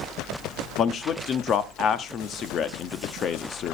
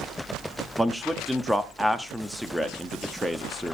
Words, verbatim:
Von Schlick didn't drop ash from his cigarette into the tray that served